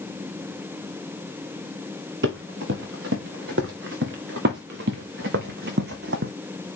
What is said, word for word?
(no speech)